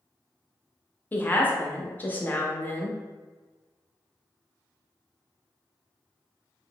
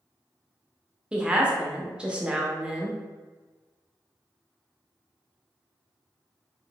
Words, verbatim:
He has been, just now and then.